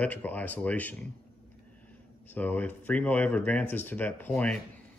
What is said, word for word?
electrical isolation. So if Fremo ever advances to that point,